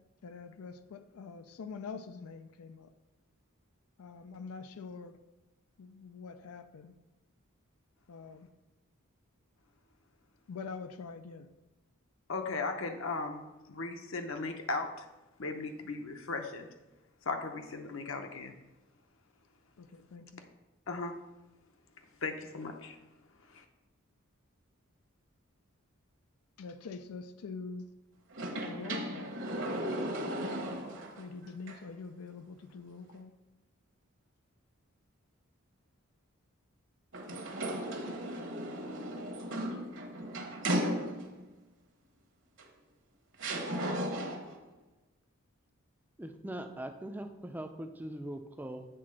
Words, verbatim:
that address, but uh, someone else's name came up. Um, I'm not sure what happened, um, but I will try again. Okay, I can um, resend the link out. Maybe need to be refreshed, so I can resend the link out again. Okay, thank you. Uh-huh. Thank you so much. That takes us to Lady Denise, are you available to do roll call? If not, I can help help with this roll call.